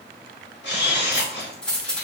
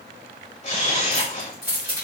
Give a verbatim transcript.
(no speech)